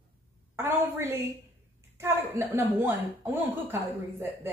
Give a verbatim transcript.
I don't really, collard, number one, we don't cook collard greens that, that